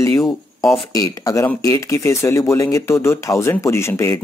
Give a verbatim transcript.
value of eight, अगर हम eight की फेस वैल्यू बोलेंगे तो जो थाउजेंड पोजीशन पे एट